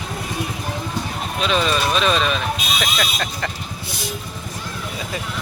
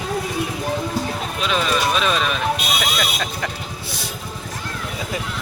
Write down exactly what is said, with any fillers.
बरोबर बरोबर बरोबर